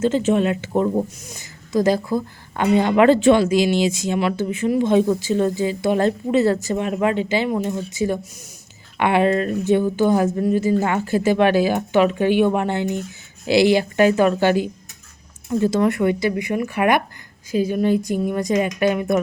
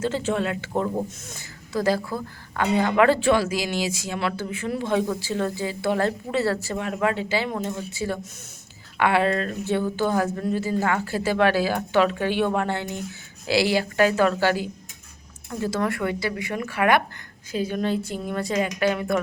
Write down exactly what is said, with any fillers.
ভিতরে জল অ্যাড করব। তো দেখো আমি আবারও জল দিয়ে নিয়েছি। আমার তো ভীষণ ভয় করছিল যে তলায় পুড়ে যাচ্ছে বারবার, এটাই মনে হচ্ছিল। আর যেহেতু হাজব্যান্ড যদি না খেতে পারে, আর তরকারিও বানায়নি, এই একটাই তরকারি, যে তোমার শরীরটা ভীষণ খারাপ, সেই জন্য এই চিংড়ি মাছের একটাই আমি তরকারি